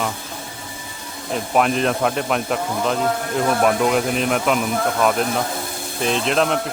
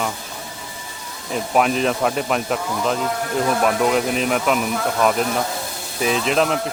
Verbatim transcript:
ਇਹ ਪੰਜ ਜਾਂ ਸਾਢੇ ਪੰਜ ਤੱਕ ਹੁੰਦਾ ਜੀ। ਇਹ ਹੁਣ ਬੰਦ ਹੋ ਗਿਆ ਸੀ, ਨਹੀਂ ਮੈਂ ਤੁਹਾਨੂੰ ਦਿਖਾ ਦਿੰਦਾ। ਅਤੇ ਜਿਹੜਾ ਮੈਂ